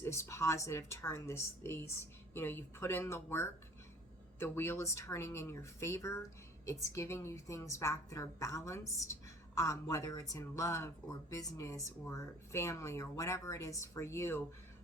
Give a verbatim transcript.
this positive turn, this, these, you know, you've put in the work, the wheel is turning in your favor, it's giving you things back that are balanced, um, whether it's in love or business or family or whatever it is for you.